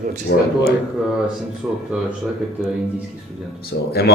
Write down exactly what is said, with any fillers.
Чисто семьсот человек — это индийские студенты. So,